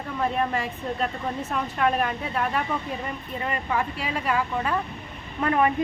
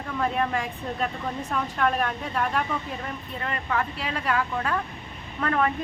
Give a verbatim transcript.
Mariya max గత కొన్ని సంవత్సరాలుగా అంటే దాదాపు ఒక ఇరవై ఇరవై పాతికేళ్ళుగా కూడా మనం